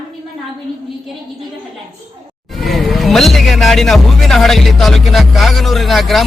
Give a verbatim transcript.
ನಿಮ್ಮ ನಾಬಿನಿ ಹುಲಿಕೆರೆ ಇದೀಗ ಹೆಡ್ಲೈನ್ಸ್. ಮಲ್ಲಿಗೆ ನಾಡಿನ ಹೂವಿನ ಹಡಗಲಿ ತಾಲೂಕಿನ ಕಾಗನೂರಿನ ಗ್ರಾಮ